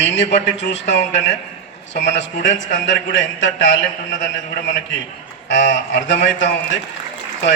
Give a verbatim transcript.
దీన్ని బట్టి చూస్తూ ఉంటేనే సో మన స్టూడెంట్స్కి అందరికి కూడా ఎంత టాలెంట్ ఉన్నదనేది కూడా మనకి అర్థమవుతూ ఉంది.